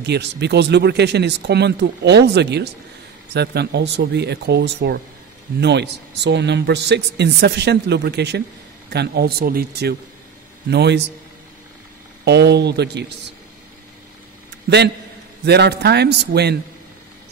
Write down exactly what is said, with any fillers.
gears, because lubrication is common to all the gears. That can also be a cause for noise. So number six, insufficient lubrication can also lead to noise, all the gears. Then there are times when